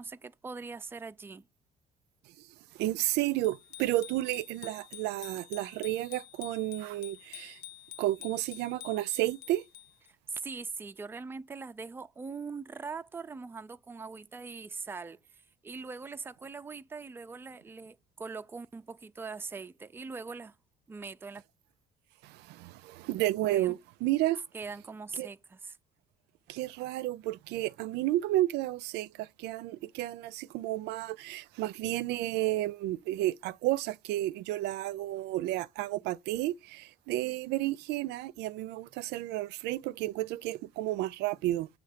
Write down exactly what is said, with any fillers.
No sé qué podría hacer allí. ¿En serio? Pero tú le, la, la- las riegas con, con, ¿cómo se llama? ¿Con aceite? Sí, sí, yo realmente las dejo un rato remojando con agüita y sal. Y luego le saco el agüita y luego le, le coloco un poquito de aceite y luego las meto en la De nuevo. y Mira, quedan como qué, secas. qué raro, porque a mí nunca me han quedado secas, quedan, quedan así como más, más bien eh, eh, acuosas, que yo la hago, le ha- hago paté de berenjena y a mí me gusta hacerlo al fray porque encuentro que es como más rápido.